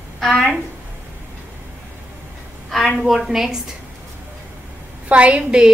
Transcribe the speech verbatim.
and and what next? Five days